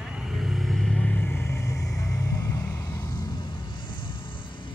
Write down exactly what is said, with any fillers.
(no speech)